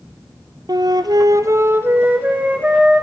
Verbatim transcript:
(no speech)